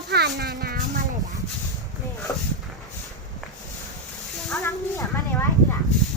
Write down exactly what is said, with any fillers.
ผ่านนาน้ำมาเลยนะเอาลังเหี่ยมาในไว้ทีหลัง